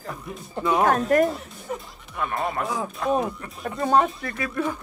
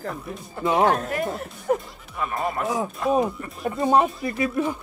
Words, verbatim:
No. Ah no, ma... Oh, è più mastico, è più...